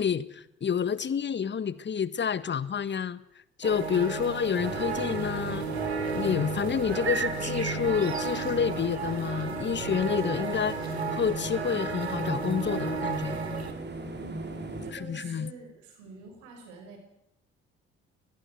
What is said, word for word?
你有了经验以后，你可以再转换呀。就比如说有人推荐啊，你反正你这个是技术技术类别的嘛，医学类的，应该后期会很好找工作的，我感觉是不是？这个是属于化学类。